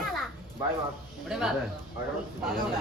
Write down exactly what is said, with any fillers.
Bye, Mark.